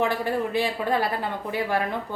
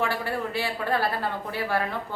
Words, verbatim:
போடக்கூடாது, உள்ளே இருக்கக்கூடாது, அழகாக நம்ம கூட வரணும்.